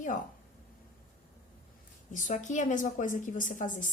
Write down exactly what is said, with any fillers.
Aqui, ó. Isso aqui é a mesma coisa que você fazer